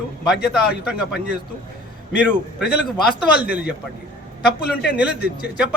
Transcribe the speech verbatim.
బాధ్యతాయుతంగా పనిచేస్తూ మీరు ప్రజలకు వాస్తవాలు తెలియజెప్పండి. తప్పులుంటే నిల చెప్పండి.